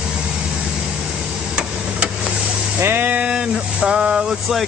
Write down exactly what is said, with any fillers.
And uh, looks like